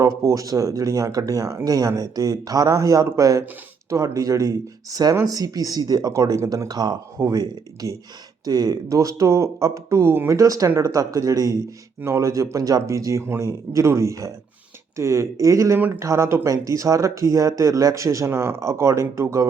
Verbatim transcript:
Of post ਜਿਹੜੀਆਂ ਕੱਢੀਆਂ ਗਈਆਂ ਨੇ ਅਤੇ ਅਠਾਰਾਂ ਹਜ਼ਾਰ ਰੁਪਏ ਤੁਹਾਡੀ ਜਿਹੜੀ ਸੈਵਨ ਸੀ ਪੀ ਸੀ ਦੇ ਅਕੋਰਡਿੰਗ ਤਨਖਾਹ ਹੋਵੇਗੀ। ਅਤੇ ਦੋਸਤੋ ਅਪ ਟੂ ਮਿਡਲ ਸਟੈਂਡਰਡ ਤੱਕ ਜਿਹੜੀ ਨੌਲੇਜ ਪੰਜਾਬੀ ਦੀ ਹੋਣੀ ਜ਼ਰੂਰੀ ਹੈ। ਅਤੇ ਏਜ ਲਿਮਿਟ ਅਠਾਰਾਂ ਤੋਂ ਪੈਂਤੀ ਸਾਲ ਰੱਖੀ ਹੈ ਅਤੇ ਰਿਲੈਕਸੇਸ਼ਨ ਅਕੋਰਡਿੰਗ ਟੂ ਗਵ